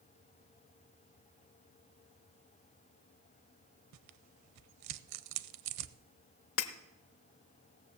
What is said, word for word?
(no speech)